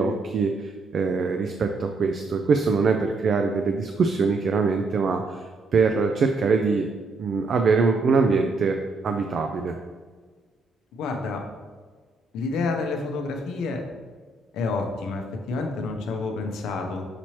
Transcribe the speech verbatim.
occhi eh, rispetto a questo. E questo non è per creare delle discussioni chiaramente, ma per cercare di mh, avere un, un ambiente abitabile. Guarda, l'idea delle fotografie è ottima, effettivamente non ci avevo pensato.